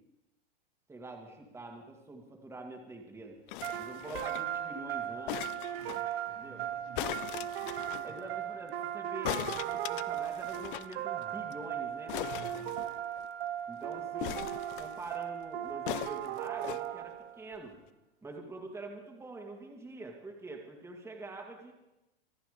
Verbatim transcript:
sei lá, vou chutar, nunca soube o faturamento da empresa. Mas eu vou colocar vinte milhões anos, entendeu? É grande, por exemplo, se você vê os funcionários, elas movimentam bilhões, né? Então, assim, comparando nas empresas áreas, que era pequeno, mas o produto era muito bom e não vendia. Por quê? Porque eu chegava de